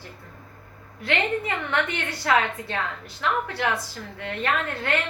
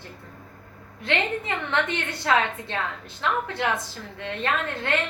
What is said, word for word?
R'nin yanına diyez işareti gelmiş. Ne yapacağız şimdi? Yani R